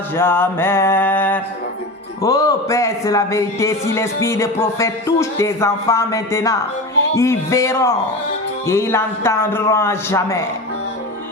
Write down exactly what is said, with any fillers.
jamais. Oh Père, c'est la vérité. Si l'esprit des prophètes touche tes enfants maintenant, ils verront et ils l'entendront jamais.